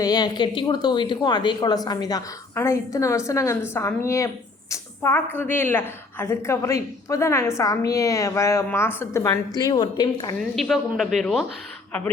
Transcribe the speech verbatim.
என் கெட்டி கொடுத்த வீட்டுக்கும் அதே குலசாமி தான். ஆனால் இத்தனை வருஷம் நாங்கள் அந்த சாமியை பார்க்குறதே இல்லை. அதுக்கப்புறம் இப்போ தான் நாங்கள் சாமியை வ மாதத்து மந்த்லி ஒரு டைம் கண்டிப்பாக கும்பிட போயிடுவோம். அப்படி